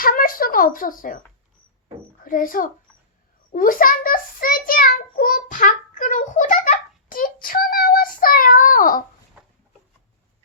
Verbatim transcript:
참을 수가 없었어요. 그래서 우산도 쓰지 않고 밖으로 호다닥 뛰쳐나왔어요.